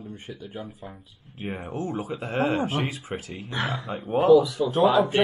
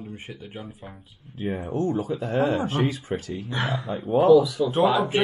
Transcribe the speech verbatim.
Shit that John finds. Yeah. Oh, look at the hair. Oh, she's pretty. Yeah. Like what? Don't